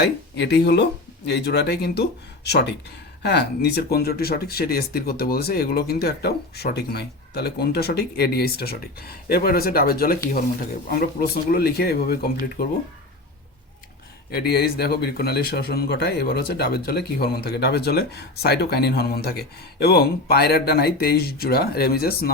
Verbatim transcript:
এটাই হলো, এই জোড়াটাই কিন্তু সঠিক। হ্যাঁ, নিচের কোন জোড়াটি সঠিক সেটি স্থির করতে বলেছে, এগুলো কিন্তু একটাও সঠিক নয়। তাহলে কোনটা সঠিক? এডিএইচটা সঠিক। এরপর হচ্ছে ডাবের জলে কি হরমোন থাকে? আমরা প্রশ্নগুলো লিখে এভাবে কমপ্লিট করব। এডিএইচ দেখো বৃক্কনালী শ্বসন ঘটায়। এবার হচ্ছে ডাবের জলে কি হরমোন থাকে? ডাবের জলে সাইটোকাইনিন হরমোন থাকে। এবং পায়রার ডানায় তেইশ জোড়া রেমিজেস